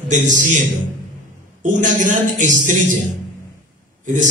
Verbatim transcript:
del cielo una gran estrella, es decir,